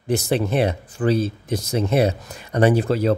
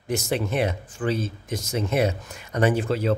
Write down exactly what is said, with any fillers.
this thing here, three, this thing here, and then you've got your